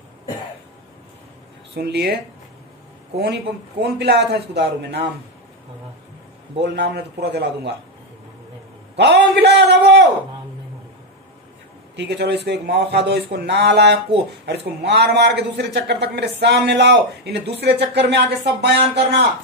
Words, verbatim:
सुन लिए। कौन ही कौन पिलाया था इसको दारू में? नाम बोल, नाम नहीं तो पूरा जला दूंगा। कौन पिलाया था वो? ठीक है चलो इसको एक मौका दो, इसको नालायक को, और इसको मार मार के दूसरे चक्कर तक मेरे सामने लाओ। इन्हें दूसरे चक्कर में आके सब बयान करना।